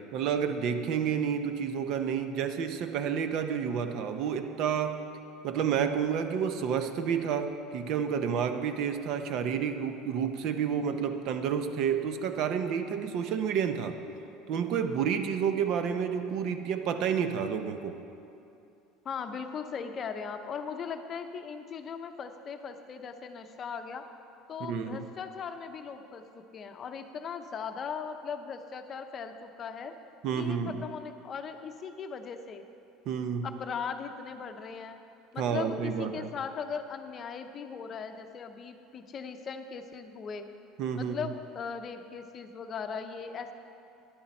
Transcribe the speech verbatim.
मतलब अगर देखेंगे नहीं तो चीज़ों का नहीं, जैसे इससे पहले का जो युवा था वो इतना, मतलब मैं कहूँगा कि वो स्वस्थ भी था, ठीक है, उनका दिमाग भी तेज था, शारीरिक रूप रूप से भी वो मतलब तंदुरुस्त थे। तो उसका कारण यही था कि सोशल मीडिया था, तो उनको ये बुरी चीज़ों के बारे में जो कुरीतियाँ पता ही नहीं था लोगों को। हाँ, बिल्कुल सही कह रहे हैं आप। और मुझे लगता है कि इन चीजों में फंसते फंसते जैसे नशा आ गया, तो हम्म। भ्रष्टाचार में भी लोग फंस चुके हैं, और इतना ज्यादा मतलब भ्रष्टाचार फैल चुका है कि हम्म। ये खत्म हम्म। होने, और इसी की वजह से हम्म। अपराध इतने बढ़ रहे हैं। हाँ मतलब सही किसी बात के है। साथ अगर अन्याय भी हो रहा है, जैसे अभी पीछे रिसेंट केसेस हुए, हम्म। मतलब हम्म। रेप केसेस वगैरह, ये